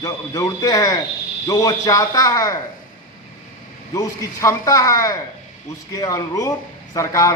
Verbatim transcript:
जोड़ते हैं, जो वो चाहता है, जो उसकी क्षमता है, उसके अनुरूप सरकार